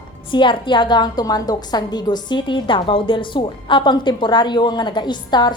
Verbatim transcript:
Si Artiaga ang tumandok sang Digos City, Davao del Sur. Apang temporaryo nga naga-istar